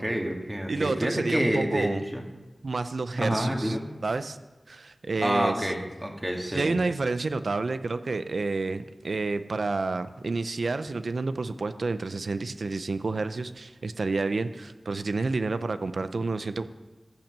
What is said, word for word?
ok, Y lo ok. otro Fíjate sería un que de hecho. poco más los Ajá, hercios, dime. ¿sabes? Ah, Eh, ok, ok, sí hay una sí. diferencia notable, creo que eh, eh, para iniciar, si no tienes tanto presupuesto entre sesenta y setenta y cinco hercios, estaría bien, pero si tienes el dinero para comprarte uno de ciento